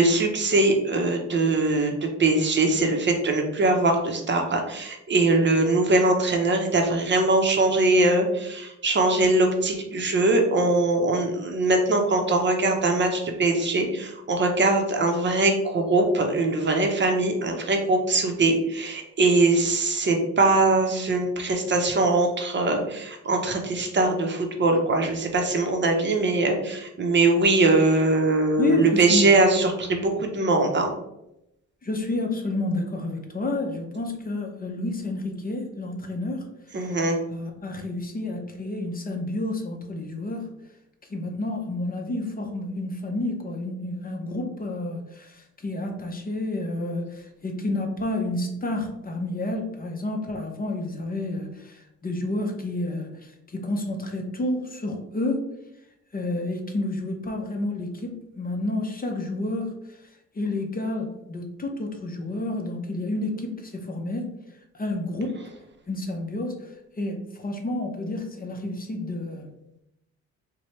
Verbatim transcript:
Le succès, heu, de de P S G, c'est le fait de ne plus avoir de stars et le nouvel entraîneur, il a vraiment changé, heu, changé l'optique du jeu. On on maintenant, quand on regarde un match de P S G, on regarde un vrai groupe, une vraie famille, un vrai groupe soudé et c'est pas une prestation entre, heu, entre des stars de football, quoi. Je sais pas, c'est mon avis, mais, heu, mais oui, heu, Oui, le je P S G suis, a surpris beaucoup de monde, hein. je suis absolument d'accord avec toi. Je pense que euh, Luis Enrique, l'entraîneur, Mmh. euh, a réussi à créer une symbiose entre les joueurs qui maintenant, à mon avis, forment une famille, quoi, une- une- un groupe euh, qui est attaché euh, et qui n'a pas une star parmi elles. Par exemple, avant, ils avaient euh, des joueurs qui, euh, qui concentraient tout sur eux euh, et qui ne jouaient pas vraiment l'équipe. Maintenant, chaque joueur est l'égal de tout autre joueur. Donc, il y a une équipe qui s'est formée, un groupe, une symbiose. Et franchement, on peut dire que c'est la réussite de,